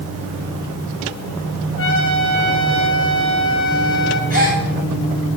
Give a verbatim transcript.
(no speech)